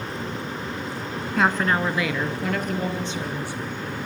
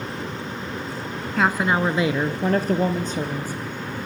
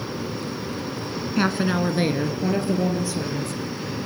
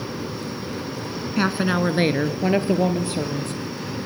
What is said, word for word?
Half an hour later, one of the woman servants